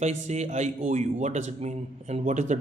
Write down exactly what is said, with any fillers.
If I say I owe you, what does it mean? And what is the